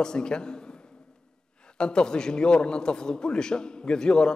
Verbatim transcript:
كان أن تفضي جنيورا أن تفضي كل شيء قد يغرى